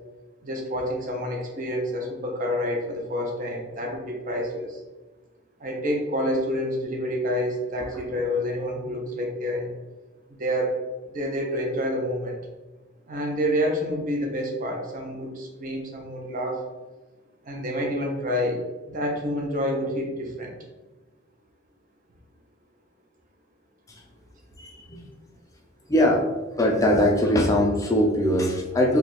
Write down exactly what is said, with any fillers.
Just watching someone experience a supercar ride for the first time, that would be priceless. I take college students, delivery guys, taxi drivers, anyone who looks like they are they are they are there to enjoy the moment. And their reaction would be the best part. Some would scream, some would laugh, and they might even cry. That human joy would hit different. Yeah, but that actually sounds so pure. I do